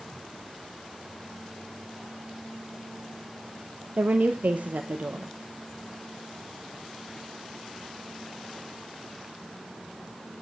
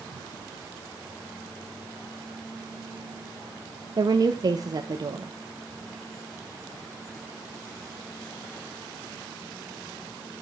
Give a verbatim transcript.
There were new faces at the door.